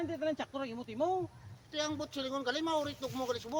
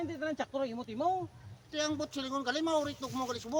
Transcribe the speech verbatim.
Hindi na lang tsakto rin imot imo. Tiyang bot silingon gali, maurit mo gali subo.